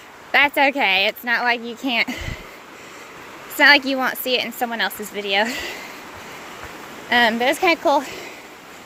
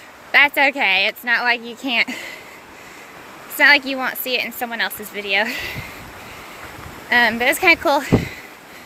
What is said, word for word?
That's okay. It's not like you can't, it's not like you won't see it in someone else's video. Um, but it's kind of cool.